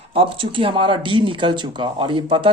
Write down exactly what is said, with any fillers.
अब चूंकि हमारा डी निकल चुका और ये पता